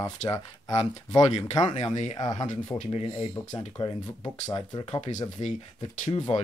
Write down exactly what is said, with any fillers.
after um, volume. Currently on the uh, one hundred forty million A Books antiquarian book site, there are copies of the, the two volume